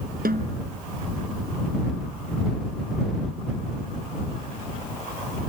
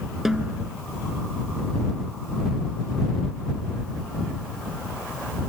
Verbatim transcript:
(no speech)